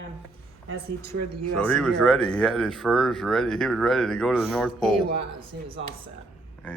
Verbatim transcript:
as he toured the U S So he was Europe. ready. He had his furs ready. He was ready to go to the North Pole. He was. He was all set.